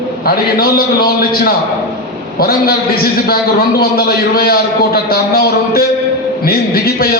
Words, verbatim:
అడిగినోళ్లకు లోన్లు ఇచ్చిన. Warangal DCC bank రెండు వందల ఇరవై ఆరు కోట్ల టర్న్ ఓవర్ ఉంటే నేను దిగిపోయే